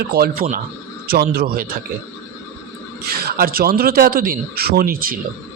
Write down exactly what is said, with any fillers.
কল্পনা চন্দ্র হয়ে থাকে। আর চন্দ্রতে এতদিন শনি ছিল।